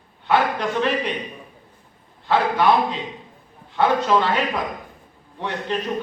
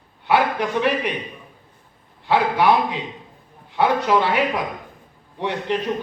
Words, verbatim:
हर कस्बे के, हर गांव के, हर चौराहे पर वो स्टेचू